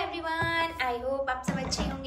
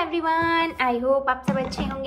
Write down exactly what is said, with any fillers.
Everyone, I hope आप सब अच्छे होंगे।